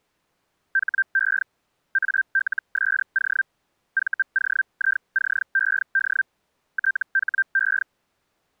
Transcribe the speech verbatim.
(no speech)